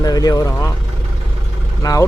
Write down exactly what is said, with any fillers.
வெளியே வரும். நான்